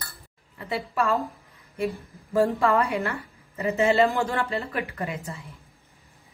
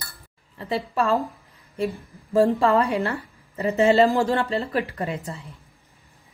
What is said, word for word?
आता एक पाव, हे बंद पाव आहे ना, तर आता ह्याला मधून आपल्याला कट करायचा आहे.